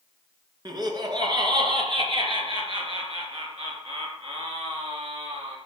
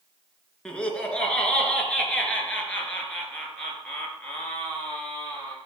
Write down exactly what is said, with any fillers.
(no speech)